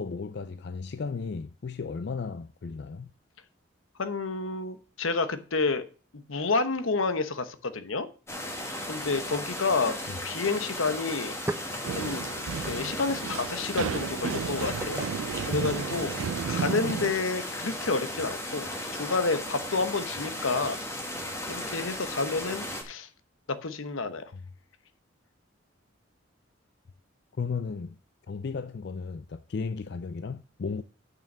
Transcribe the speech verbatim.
목을까지 가는 시간이 혹시 얼마나 걸리나요? 한 제가 그때 무안공항에서 갔었거든요. 근데 거기가 네. 비행 시간이 한 네 시간에서 다섯 시간 정도 걸렸던 것 같아요. 그래가지고 가는데 그렇게 어렵진 않고 중간에 밥도 한번 주니까 그렇게 해서 가면은 나쁘지는 않아요. 그러면은 경비 같은 거는 그러니까 비행기 가격이랑 목